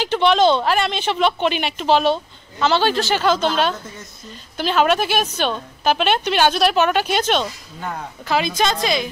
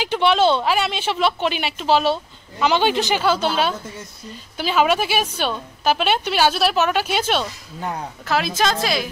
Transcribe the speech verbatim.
একটু বলো। আরে আমি এসব ব্লগ করি না, একটু বলো, আমাকেও একটু শেখাও তোমরা। তুমি হাওড়া থেকে এসছো, তারপরে তুমি রাজুদার পরোটা খেয়েছো? না, খাওয়ার ইচ্ছা আছে?